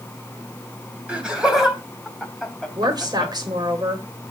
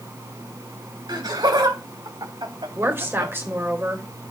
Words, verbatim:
Dwarf stocks, moreover,